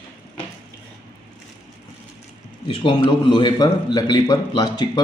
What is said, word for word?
इसको हम लोग लोहे पर, लकड़ी पर, प्लास्टिक पर